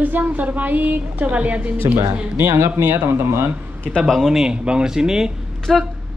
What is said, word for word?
Terus yang terbaik, coba liatin. Coba, ini anggap nih ya teman-teman, kita bangun nih, bangun di sini, cek,